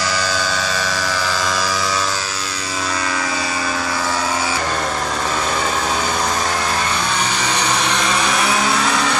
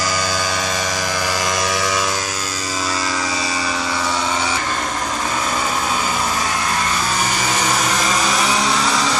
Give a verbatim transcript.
(no speech)